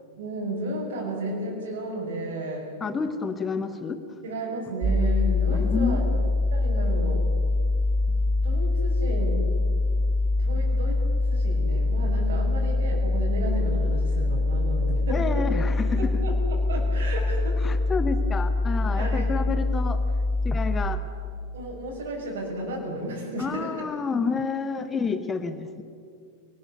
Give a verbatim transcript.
うん、文化が全然違うので、あ、ドイツとも違います？違いますね。で、ドイツはうん何だろう、ドイツ人、ドイ、ドイツ人ね、まあなんかあんまりね、ここでネガティブな話するのもなんなので、ええそうですか。ああ、やっぱり比べると違いが。おも面白い人たちだなと思いますね。ああ、へえ、いい表現ですね。